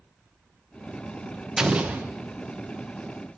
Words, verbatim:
(no speech)